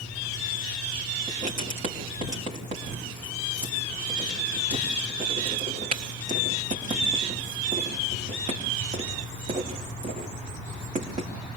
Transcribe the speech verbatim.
(no speech)